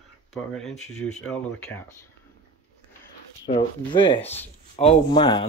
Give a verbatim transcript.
but I'm going to introduce all of the cats. So this old man